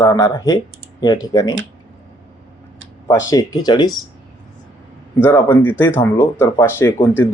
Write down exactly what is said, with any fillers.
राहणार आहे या ठिकाणी पाचशे एक्केचाळीस। जर आपण तिथे थांबलो तर पाचशे एकोणतीस